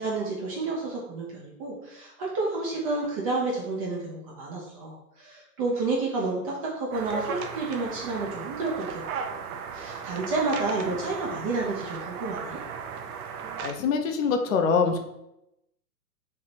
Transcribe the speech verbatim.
하는지도 신경 써서 보는 편이고 활동 방식은 그다음에 적응되는 경우가 많았어. 또 분위기가 너무 딱딱하거나 선수들끼리만 친하면 좀 힘들었던 기억도 있고. 단체마다 이런 차이가 많이 나는지 좀 궁금하네. 말씀해 주신 것처럼